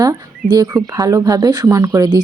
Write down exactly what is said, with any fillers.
দিয়ে খুব ভালোভাবে সমান করে দিচ্ছি।